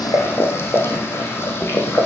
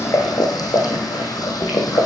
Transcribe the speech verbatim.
(no speech)